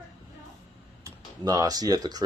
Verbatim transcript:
Nah, she at the crib.